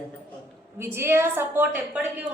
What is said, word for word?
విజయ support ఎప్పటికీ